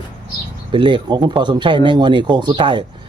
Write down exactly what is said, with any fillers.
เป็นเลขของคุณพ่อสมชัยในงวดนี้โค้งสุดท้าย